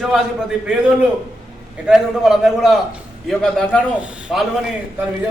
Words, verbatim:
దేశవాసి ప్రతి పేదోళ్ళు ఎక్కడైతే ఉంటే వాళ్ళందరూ కూడా ఈ యొక్క ధర్నాను పాల్గొని తన విజయ